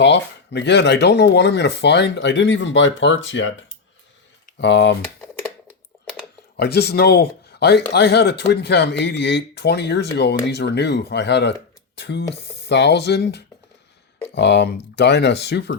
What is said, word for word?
off. And again, I don't know what I'm going to find. I didn't even buy parts yet. Um, I just know I, I had a twin cam eighty-eight twenty years ago when these were new. I had a two thousand um, Dyna Super